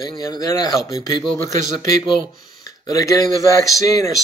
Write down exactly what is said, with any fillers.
And they're not helping people because the people that are getting the vaccine are